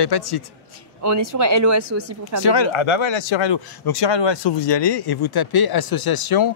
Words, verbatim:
Vous n'avez pas de site? On est sur Helloasso aussi pour faire sur des Hello. Ah bah voilà, sur Hello. Donc sur Helloasso, vous y allez et vous tapez association